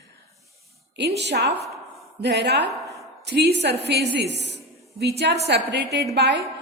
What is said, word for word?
In shaft, there are three surfaces which are separated by